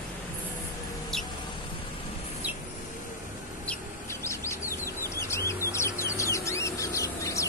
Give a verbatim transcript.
(no speech)